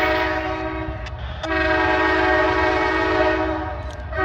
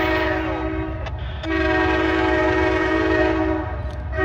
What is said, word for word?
(no speech)